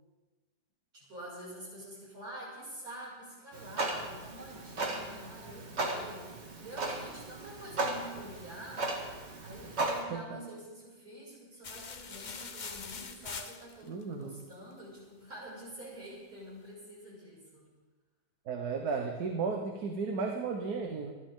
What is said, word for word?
Tipo, às vezes as pessoas que falam, ai, que saco, esse casal, que mantinha, realmente, tanta coisa mundial, aí tem um exercício físico que só vai ser só porque tá todo mundo Uhum. gostando, tipo, para de ser hater, não precisa disso. É verdade. Que bom que vire mais modinha ainda.